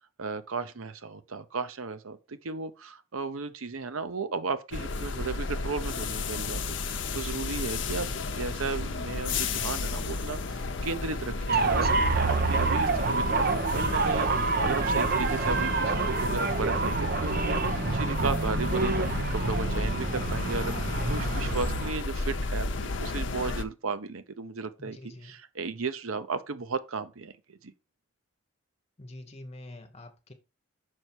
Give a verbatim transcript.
अ, काश मैं ऐसा होता, काश मैं वैसा होता। देखिए वो अ, वो जो चीज़ें हैं ना वो अब आपके हित में थोड़ी आपके कंट्रोल में थोड़ी है पहली बात तो। तो ज़रूरी है कि आप जैसा मेरा जो ध्यान है ना वो अपना केंद्रित रखें है ना? आपकी अभी स्थिति में ध्यान हो। कहीं न कहीं अगर आप सही तरीके से अभी चीज़ों को अगर आप बरतेंगे तो कहीं न कहीं चीज़ें का कार्य बनेगा। कपड़ों का चयन भी कर पाएँगे और कुछ विश्वसनीय जो फिट है उसे बहुत जल्द पा भी लेंगे। तो मुझे लगता है जी, कि जी। ए, ये सुझाव आपके बहुत काम भी आएँगे। जी। जी, जी, मैं आपके